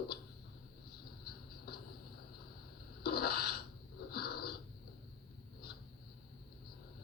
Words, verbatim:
(no speech)